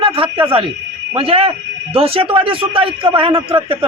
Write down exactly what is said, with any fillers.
भयानक हत्या झाली, म्हणजे दहशतवादी सुद्धा इतकं भयानक कृत्य